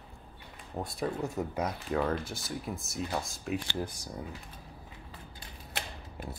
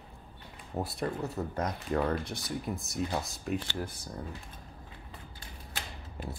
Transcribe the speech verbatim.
We'll start with the backyard just so you can see how spacious and, and